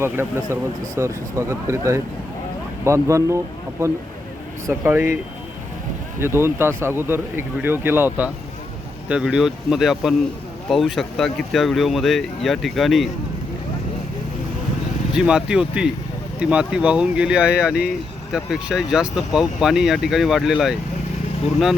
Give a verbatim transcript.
कडे आपल्या सर्वांचं सहर्ष स्वागत करीत आहेत। बांधवांनो, आपण सकाळी जे दोन तास अगोदर एक व्हिडिओ केला होता, त्या व्हिडिओमध्ये आपण पाहू शकता की त्या व्हिडिओमध्ये या ठिकाणी जी माती होती ती माती वाहून गेली आहे आणि त्यापेक्षाही जास्त पाऊ पाणी या ठिकाणी वाढलेलं आहे। पूर्ण